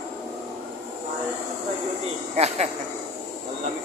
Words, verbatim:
Malamig